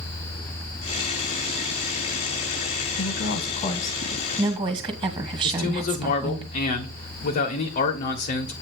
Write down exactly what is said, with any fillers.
Oh, girls, of course. No boys could ever have shown that. This tomb was of marble and, without any art nonsense